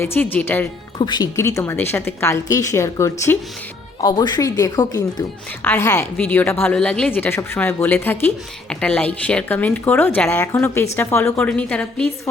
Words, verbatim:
যেটা খুব শিগগিরই তোমাদের সাথে কালকেই শেয়ার করছি, অবশ্যই দেখো কিন্তু। আর হ্যাঁ, ভিডিওটা ভালো লাগলে যেটা সবসময় বলে থাকি, একটা লাইক শেয়ার কমেন্ট করো। যারা এখনও পেজটা ফলো করেনি তারা প্লিজ